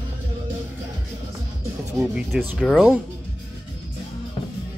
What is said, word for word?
It will be this girl.